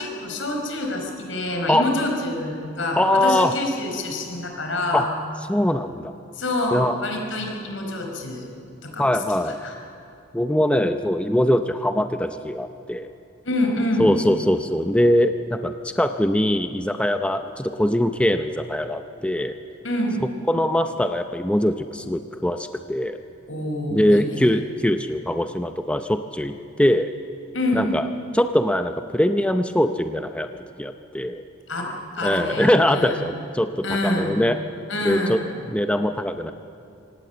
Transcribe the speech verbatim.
焼酎が好きで、まあ、芋焼酎が、私九州出身だから、あ、そうなんだ。いや、そう、は割と芋焼酎とかも好きかい。な。僕もね、そう、芋焼酎ハマってた時期があって、うんうそうそうんそうそう。で、なんか近くに居酒屋が、ちょっと個人経営の居酒屋があって、うん。うそこん。のマスターがやっぱ芋焼酎がすごい詳しくて、おー、で、何九、九州、鹿児島とかしょっちゅう行って、うんうなんか、ちょん。っと前なんかプレミアム焼酎みたいなの流行った時あって、あ、あるええ ね、ああったでしょ。るね。ちょっとう高めのん。ね。で、ちょっとうん。値段も高くなって。